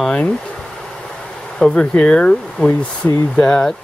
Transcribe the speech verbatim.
Over here we see that